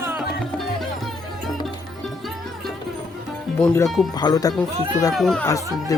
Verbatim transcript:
বন্ধুরা খুব ভালো থাকুন, সুস্থ থাকুন আর সুখদেব